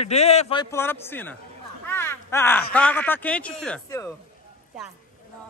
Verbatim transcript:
Perder, vai pular na piscina. Ah, ah, a água tá quente, filha. Isso. Tá.